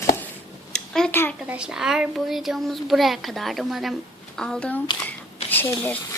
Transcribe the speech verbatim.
Evet arkadaşlar, bu videomuz buraya kadar. Umarım aldığım şeyler